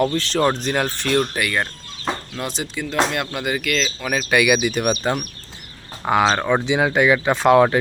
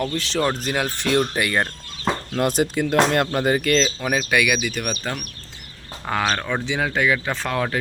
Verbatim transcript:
অবশ্যই original pure tiger, নচেত কিন্তু আমি আপনাদেরকে অনেক টাইগার দিতে পারতাম। আর অরিজিনাল টাইগারটা পাওয়াটা